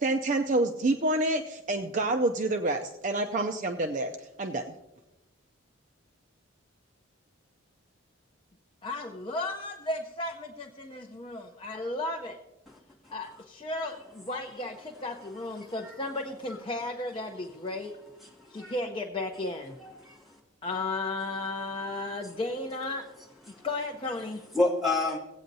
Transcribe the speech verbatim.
stand ten toes deep on it, and God will do the rest. And I promise you I'm done there. I'm done. I love the excitement that's in this room. I love it. Uh, Cheryl White got kicked out the room, so if somebody can tag her, that'd be great. She can't get back in. Uh, Dana, go ahead, Tony. Well, um.